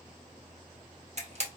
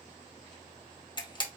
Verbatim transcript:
(no speech)